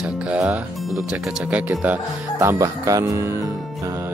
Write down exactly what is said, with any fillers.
jaga. Untuk jaga-jaga kita tambahkan uh,